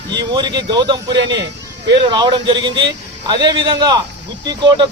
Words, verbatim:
ఈ ఊరికి గౌతంపురి అని పేరు రావడం జరిగింది. అదే విధంగా గుత్తికోట